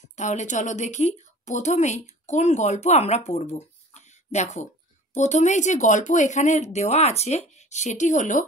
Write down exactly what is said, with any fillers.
তাহলে চলো দেখি প্রথমেই কোন গল্প আমরা পড়ব। দেখো, প্রথমেই যে গল্প এখানে দেওয়া আছে সেটি হলো